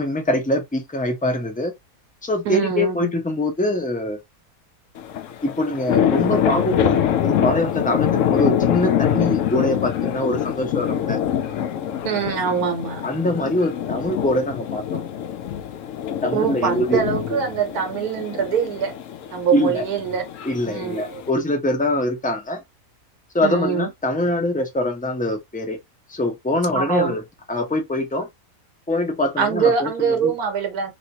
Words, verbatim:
எதுவுமே கிடைக்கல. பீக் ஹைப்பா இருந்தது. ஸோ தேடிட்டே ம். போயிட்டு இருக்கும்போது, இப்போ நீங்க ரொம்ப பாகுபலி ஒரு பாலைவனத்த தாண்டறதுக்கு இருக்கும்போது, ஒரு சின்ன தண்ணி ஓடைய பார்த்தீங்கன்னா, ஒரு சந்தோஷம் வரும்ல. ம். ஆமாமா. அந்த மாரி ஒரு தமிழ் போர்ட நாங்க பார்த்தோம். ஓ! தமிழ்ல இப்ப அந்த எங்களுக்கு அளவுக்கு அந்த தமிழ்ன்றதே இல்ல. நம்ப இல்ல. மொழியே இல்ல. இல்ல, ம். இல்ல. ஒரு சில பேர் தான் இருக்காங்க. ஸோ அத பார்த்தீங்கன்னா, ம். தமிழ்நாடு ரெஸ்டாரண்ட் தான் அந்த பேரே. ஸோ போன உடனே அது ஓ! அங்க போய் போயிட்டோம். போயிட்டு பார்த்தோனே அங்க அங்க அங்க ஃப்ரெண்ட்ஸ் எல்லாரும் ரூம் அவைலபிளா